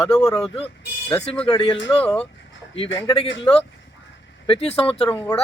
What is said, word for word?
పదవ రోజు దశమి గడియల్లో ఈ వెంకటగిరిలో ప్రతి సంవత్సరం కూడా